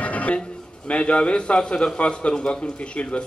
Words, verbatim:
मैं जावेद साहब से दरख्वास्त करूंगा कि उनकी शील्ड